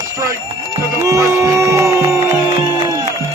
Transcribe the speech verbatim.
Straight to the